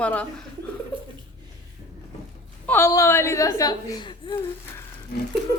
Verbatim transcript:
Para. Vallahi Ali Hasan.